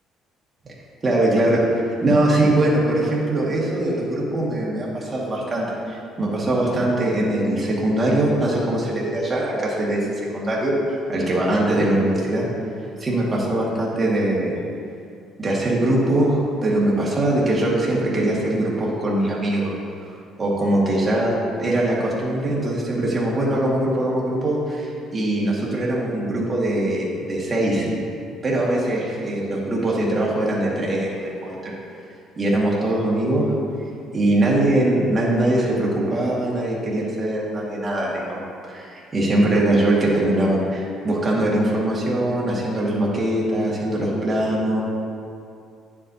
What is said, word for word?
Claro, claro. No, sí, bueno, por ejemplo, eso de los grupos me, me ha pasado bastante. Me ha pasado bastante en el secundario, no sé cómo se le dice allá, acá se le dice secundario, al que va antes de la universidad. Sí, me pasó bastante de, de hacer grupos, pero me pasaba de que yo siempre quería hacer grupos con mis amigos, o como que ya era la costumbre, entonces siempre decíamos, bueno, hagamos grupo, hagamos grupo, y nosotros éramos un grupo de, de seis, pero a veces eh, los grupos de trabajo eran de tres, de cuatro, y éramos todos amigos, y nadie, na- nadie se preocupaba, nadie quería hacer, nadie nada, digamos. Y siempre era yo el que terminaba buscando la información, haciendo las maquetas, haciendo los planos.